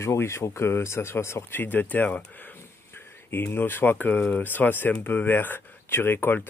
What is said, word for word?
jour, il faut que ça soit sorti de terre. Et une fois que soit c'est un peu vert, tu récoltes